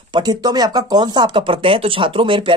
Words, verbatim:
पठित्व में आपका कौन सा आपका प्रत्यय है? तो छात्रों मेरे